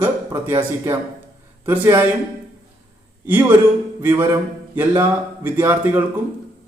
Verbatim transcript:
പ്രത്യാശിക്കാം. തീർച്ചയായും ഈ ഒരു വിവരം എല്ലാ വിദ്യാർത്ഥികൾക്കും